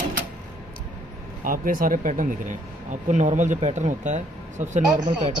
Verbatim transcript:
आपके सारे पैटर्न दिख रहे हैं। आपको नॉर्मल जो पैटर्न होता है, सबसे नॉर्मल पैटर्न